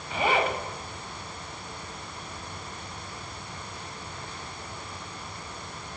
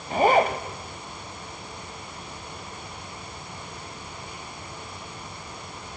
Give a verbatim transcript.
(no speech)